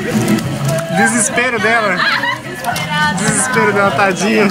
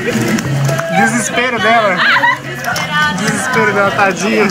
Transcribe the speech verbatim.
Desespero dela. Desespero dela, tadinha.